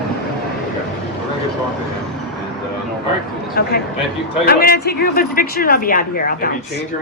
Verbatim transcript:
Okay. I'm gonna take a bunch of pictures. I'll be out of here. I'll bounce.